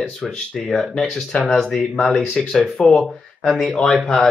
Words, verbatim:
which the uh, Nexus ten has the Mali six oh four and the iPad